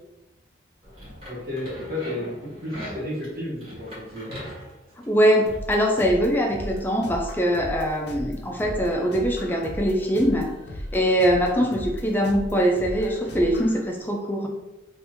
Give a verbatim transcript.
Ouais, alors ça a évolué avec le temps parce que, euh, en fait, euh, au début, je regardais que les films et euh, maintenant, je me suis pris d'amour pour les séries et je trouve que les films, c'est presque trop court.